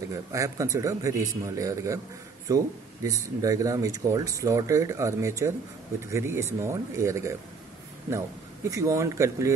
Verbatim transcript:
I have considered very small air gap. So this diagram is called slotted armature with very small air gap. Now if you want to calculate